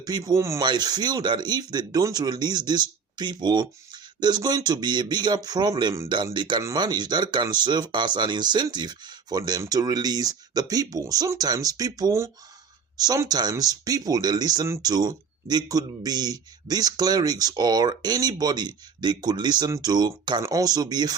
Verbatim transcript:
people might feel that if they don't release these people, there's going to be a bigger problem than they can manage that can serve as an incentive for them to release the people. Sometimes people, sometimes people they listen to, they could be these clerics or anybody they could listen to can also be a